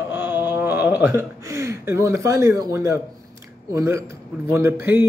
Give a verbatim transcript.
Oh. And when the finally when the when the when the pain